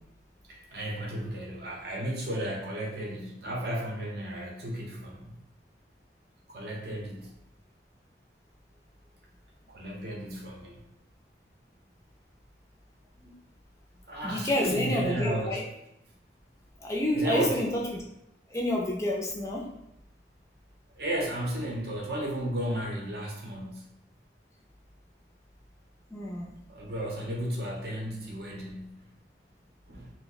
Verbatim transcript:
I contributed. I, I made sure that I collected it. That five hundred naira, I took it from, collected it, collected it from him. The Ah, girls, he any of the didn't girls, run. are, are Is you are that you still what? in touch with any of the girls now? Yes, I'm still in touch. One even got married last month. Hmm. Although I was unable to attend the wedding.